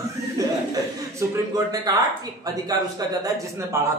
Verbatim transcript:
supreme court ने कहा कि अधिकार उसका ज्यादा है जिसने बाढ़ा